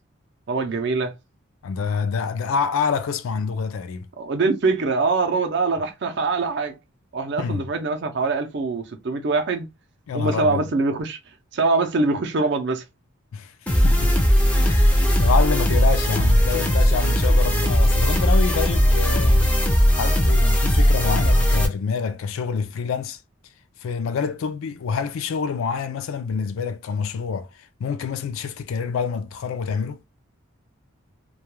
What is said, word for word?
روض جميله. ده ده ده أع- اعلى قسم عندكم ده تقريبا. ودي الفكره، اه الروض اعلى اعلى حاجه. واحنا اصلا دفعتنا مثلا حوالي ألف وستمية واحد. يا هم نهار سبعه بس ابيض. اللي بيخش سبعه بس اللي بيخشوا روض بس. يا معلم ما تقلقش يا عم، لا ما تقلقش يا عم، ان شاء الله ربنا ييسر. انت ناوي طيب، آه، حابب في فكره معينه في في دماغك كشغل فريلانس في المجال الطبي؟ وهل في شغل معين مثلا بالنسبه لك كمشروع ممكن مثلا تشفت كارير بعد ما تتخرج وتعمله؟